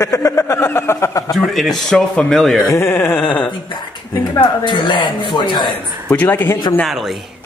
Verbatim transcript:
Dude, it is so familiar. Think back. Think about other. To land four times. Would you like a hint from Natalie?